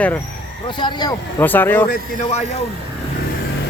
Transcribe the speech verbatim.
Rosario. Rosario. Red Kinawayaw.